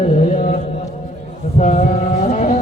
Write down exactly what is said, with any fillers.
ยะ